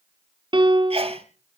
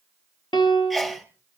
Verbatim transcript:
(no speech)